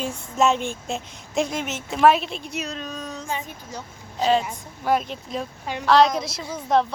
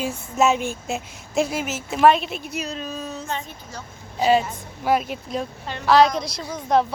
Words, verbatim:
Sizler birlikte, Defne birlikte markete gidiyoruz. Market vlog. Evet, market vlog. Arkadaşımız da var.